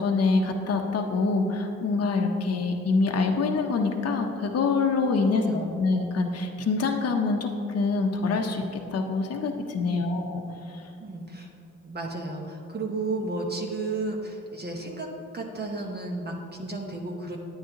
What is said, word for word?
전에 갔다 왔다고 뭔가 이렇게 이미 알고 있는 거니까 그걸로 인해서는 약간 긴장감은 쪼끔 덜할 수 있겠다고 생각이 드네요. 음. 맞아요. 그리고 뭐 지금 이제 생각 같아서는 막 긴장되고 그렇